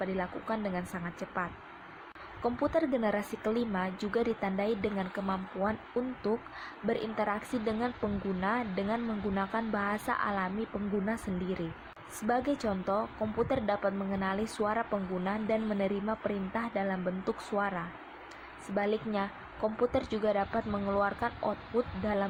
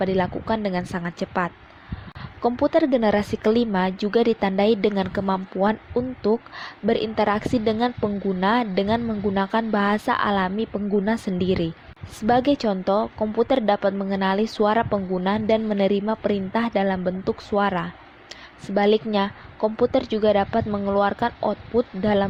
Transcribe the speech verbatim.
dapat dilakukan dengan sangat cepat. Komputer generasi kelima juga ditandai dengan kemampuan untuk berinteraksi dengan pengguna dengan menggunakan bahasa alami pengguna sendiri. Sebagai contoh, komputer dapat mengenali suara pengguna dan menerima perintah dalam bentuk suara. Sebaliknya, komputer juga dapat mengeluarkan output dalam